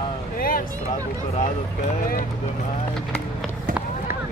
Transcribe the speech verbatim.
Estrago doutorado, cano, tudo mais.